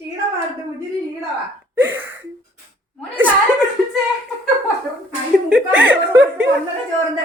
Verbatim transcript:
ക്ഷീണമായിട്ട് മുജിന് ക്ഷീണമാ. മോനെ ചോറിന്റെ